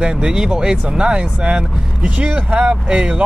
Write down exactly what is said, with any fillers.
than the Evo eights or nines. And if you have a